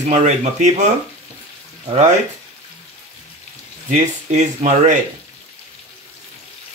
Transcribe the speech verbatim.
My red, my people. Alright. This is my red.